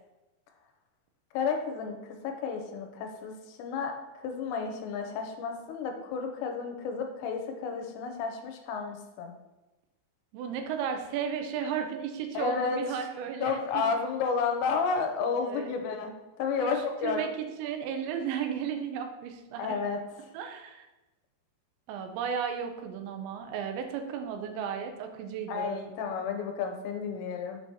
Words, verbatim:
Kara kızın kısa kayışını kasışına, kızmayışına şaşmazsın da kuru kazın kızıp kayısı kazışına şaşmış kalmışsın. Bu ne kadar S ve Ş harfin iç içe olduğu Evet, bir harf öyle. çok ağzım dolandı ama oldu Evet. gibi. Tabii yavaş okuyorum. Görüştürmek için ellerinden geleni yapmışlar. Evet. Aa, Bayağı iyi okudun ama Ee, ve takılmadı, gayet akıcıydı. Ay tamam hadi bakalım seni dinleyelim.